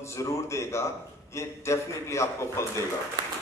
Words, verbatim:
जरूर देगा, ये डेफिनेटली आपको फल देगा।